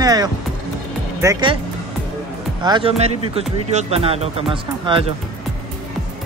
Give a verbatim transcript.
आयो देखे, आ जाओ मेरी भी कुछ वीडियोस बना लो कम से कम, आ जाओ।